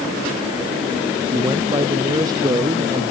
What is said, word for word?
He went by the nearest road and